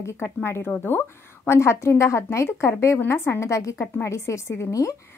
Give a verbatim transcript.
Cut ಮಾಡಿರೋದು. ಒಂದು ಹತ್ತರಿಂದ ಹದಿನೈದು ಕರಿಬೇವನ್ನ ಸಣ್ಣದಾಗಿ ಕಟ್ ಮಾಡಿ ಸೇರಿಸಿದ್ದೀನಿ.